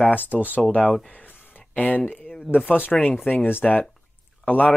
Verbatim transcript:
fast, still sold out. And the frustrating thing is that a lot